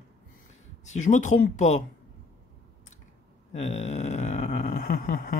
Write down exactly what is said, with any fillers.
Si je me trompe pas... Euh...